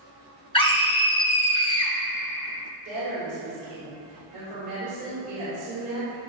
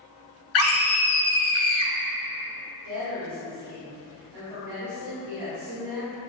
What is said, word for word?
Dead or deceased king. And for medicine, we had sumac,